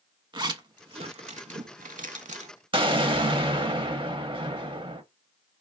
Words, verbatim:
(no speech)